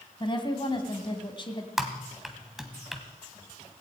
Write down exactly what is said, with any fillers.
But every one of them did what she had